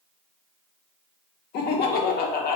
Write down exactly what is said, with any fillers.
(no speech)